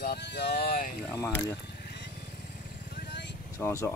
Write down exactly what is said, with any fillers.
Gọt rồi. Dã mà chưa? Cho rõ.